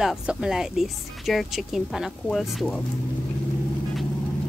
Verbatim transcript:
Have something like this jerk chicken pan a cold stove.